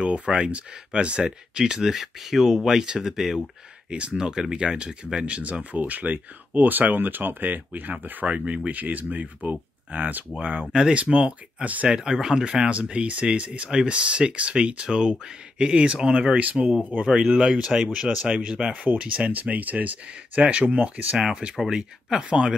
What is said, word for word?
door frames. But as I said, due to the pure weight of the build, it's not going to be going to conventions, unfortunately. Also on the top here, we have the throne room, which is movable as well. Now this MOC, as I said, over one hundred thousand pieces. It's over six feet tall. It is on a very small or a very low table, should I say, which is about forty centimetres. So the actual MOC itself is probably about five